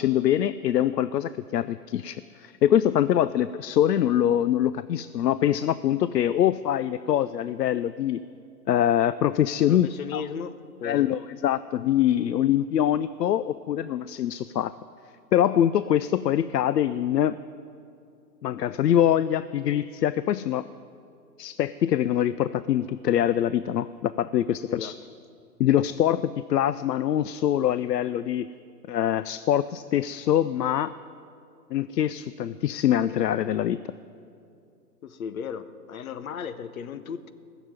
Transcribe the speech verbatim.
facendo bene ed è un qualcosa che ti arricchisce. E questo tante volte le persone non lo, non lo capiscono, no? Pensano appunto che o fai le cose a livello di eh, professionismo, a livello esatto di olimpionico, oppure non ha senso farlo. Però appunto questo poi ricade in mancanza di voglia, pigrizia, che poi sono aspetti che vengono riportati in tutte le aree della vita, no? Da parte di queste persone. Quindi lo sport ti plasma non solo a livello di eh, sport stesso, ma anche su tantissime altre aree della vita. Sì, è vero, ma è normale perché non tutti